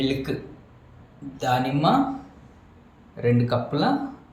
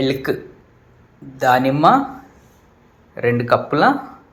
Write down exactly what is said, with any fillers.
milk దానిమ్మ రెండు కప్పుల